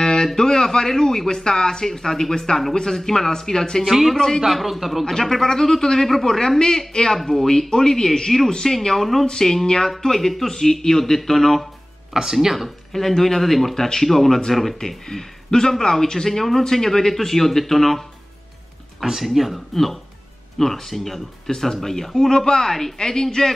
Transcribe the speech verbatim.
Eh, doveva fare lui questa, se, questa di quest'anno, questa settimana la sfida al segna sì, o non pronta, segna. pronta, pronta. Ha già pronta. preparato tutto, deve proporre a me e a voi. Olivier, Giroud segna o non segna? Tu hai detto sì, io ho detto no. Ha segnato? E l'hai indovinata te, Mortacci, tu a uno a zero per te. Mm. Dusan Vlahovic segna o non segna? Tu hai detto sì, io ho detto no. Ha segnato? No, non ha segnato, te sta sbagliando. Uno pari, Edin Dzeko